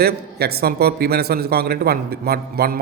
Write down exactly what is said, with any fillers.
x one power p minus one is congruent to one, one